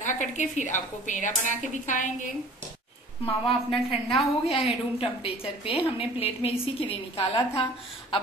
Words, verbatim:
करके फिर आपको पेड़ा बना के दिखाएंगे। मावा अपना ठंडा हो गया है रूम टेम्परेचर पे, हमने प्लेट में इसी के लिए निकाला था। अब